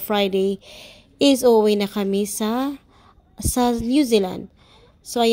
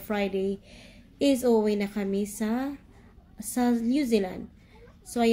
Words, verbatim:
Friday is uuwi na kami sa sa New Zealand. So